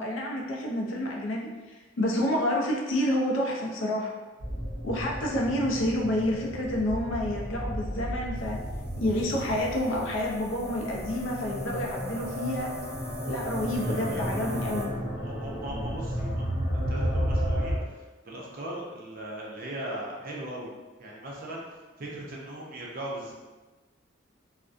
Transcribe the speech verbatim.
اي نعم متاخد من فيلم اجنبي بس هم غيروا فيه كتير، هو تحفه بصراحه. وحتى سمير وشهير وبهير فكره ان هم يرجعوا بالزمن فيعيشوا حياتهم او حياه باباهم القديمه فيبداوا يعدلوا فيها، لا رهيب بجد، عجبني قوي. هم بص انت هم مشهورين بالافكار اللي هي حلوه قوي، يعني مثلا فكره انهم يرجعوا بالزمن